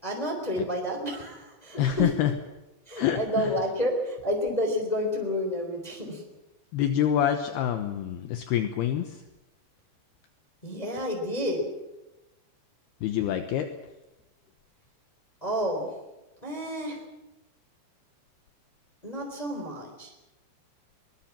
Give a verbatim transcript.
I'm not thrilled by that. I don't like her. I think that she's going to ruin everything. Did you watch um Scream Queens? Yeah, I did. Did you like it? Oh, eh, not so much.